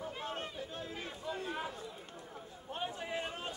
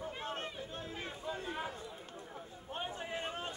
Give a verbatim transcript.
Pojď se je,